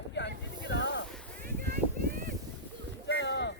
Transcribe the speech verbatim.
거기 안 뛰는 게 나아. 진짜야.